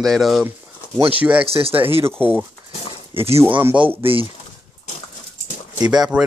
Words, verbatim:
that uh, once you access that heater core, if you unbolt the evaporator